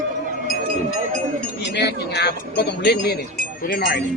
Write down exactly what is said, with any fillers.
นี่แม่กินงาก็ต้องเล่นนี่นี่ตัวนี้หน่อยนี่